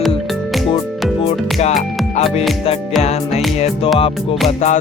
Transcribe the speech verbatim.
foot foot का अभी तक ज्ञान नहीं है, तो आपको बता